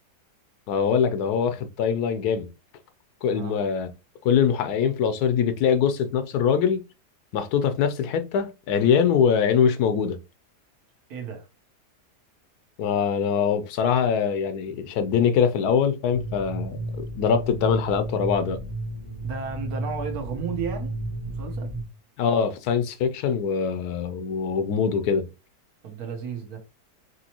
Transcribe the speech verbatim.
اقول لك ده هو واخد تايم لاين جامد. كل اه. الم... كل المحققين في العصور دي بتلاقي جثة نفس الراجل محطوطة في نفس الحتة، عريان وعينه مش موجودة. ايه ده؟ انا بصراحة يعني شدني كده في الاول، فاهم؟ فضربت الثمان حلقات ورا بعض بقى. ده ده نوعه ايه؟ ده غموض يعني مسلسل؟ اه، في ساينس فيكشن و... وغموض وكده. طب ده لذيذ ده.